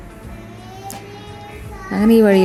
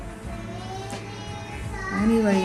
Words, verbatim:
അങ്ങനെ ഈ വഴി